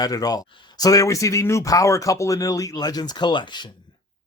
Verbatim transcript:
at all. So there we see the new power couple in Elite Legends collection.